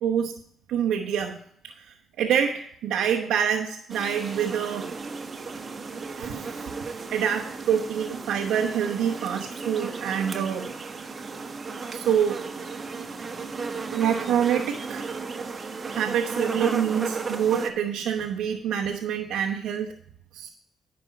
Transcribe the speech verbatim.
pros to media. Adult diet balance diet with a adapt protein, fiber, healthy fast food, and uh, so Macronetic habits really means more attention and weight management and health